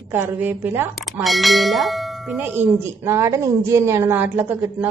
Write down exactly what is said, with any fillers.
കറിവേപ്പില, മല്ലിയില, പിന്നെ ഇഞ്ചി. നാടൻ ഇഞ്ചി തന്നെയാണ്, നാട്ടിലൊക്കെ കിട്ടുന്ന